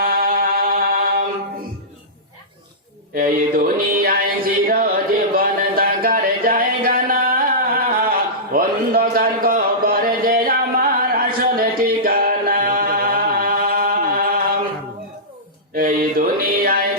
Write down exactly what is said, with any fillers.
এই দুনিয়ায় চিরজীবন থাকার জায়গা না, অন্ধকার কবরে যে আমার আসলে ঠিকানা। এই দুনিয়ায়